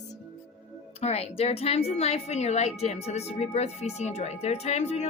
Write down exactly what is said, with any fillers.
All right. There are times in life when you're like Jim. So this is rebirth, feasting, and joy. There are times when you're